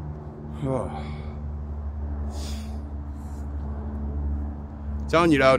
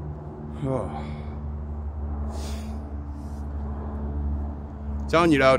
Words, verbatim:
Telling you, though,